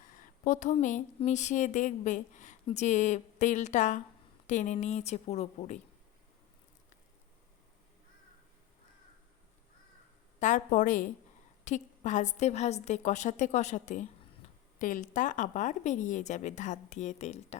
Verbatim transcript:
প্রথমে মিশিয়ে দেখবে যে তেলটা টেনে নিয়েছে পুরোপুরি। তারপরে ঠিক ভাজতে ভাজতে কষাতে কষাতে তেলটা আবার বেরিয়ে যাবে, ধার দিয়ে তেলটা।